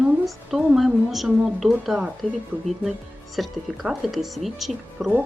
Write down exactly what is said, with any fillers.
то ми можемо додати відповідний сертифікат, який свідчить про